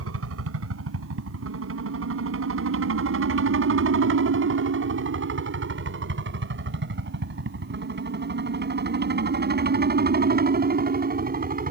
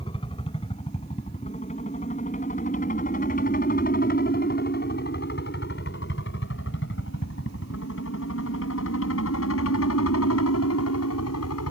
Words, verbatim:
(no speech)